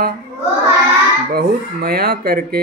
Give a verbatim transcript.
बहुत माया करके